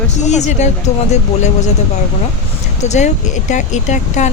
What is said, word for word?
কি যেটা তোমাদের বলে বোঝাতে পারবো না। তো যাই হোক, এটা এটা একটা